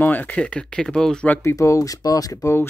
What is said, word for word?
Mitre kick, kicker balls, rugby balls, basketballs.